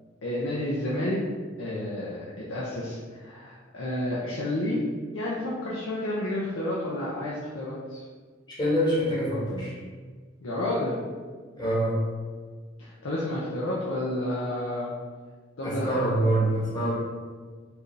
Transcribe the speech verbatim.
آه، نادي الزمالك آه، اتأسس. آه، خليك يعني فكر شوية كده من غير اختيارات، ولا عايز اختيارات؟ مش كده، مش محتاج افكر. يا راجل. اه. طب اسمع اختيارات ولا؟ طب. اسمعهم برضه، اسمعهم.